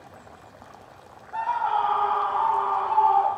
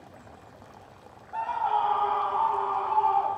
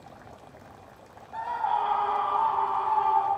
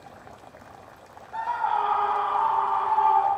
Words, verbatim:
(no speech)